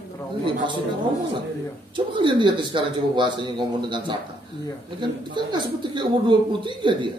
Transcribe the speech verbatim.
Ini maksudnya ngomong lah. Coba kalian lihat nih sekarang, coba bahasanya ngomong dengan Saka. Ya kan, kan nggak seperti kayak umur dua puluh tiga dia.